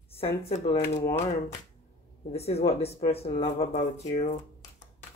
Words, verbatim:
sensible and warm. This is what this person loves about you.